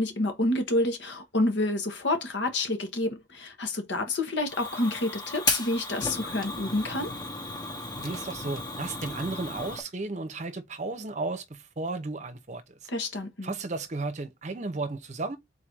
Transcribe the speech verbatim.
ich immer ungeduldig und will sofort Ratschläge geben. Hast du dazu vielleicht auch konkrete Tipps, wie ich das Zuhören üben kann? Sieh es doch so, lass den anderen ausreden und halte Pausen aus, bevor du antwortest. Verstanden. Fasse das Gehörte in eigenen Worten zusammen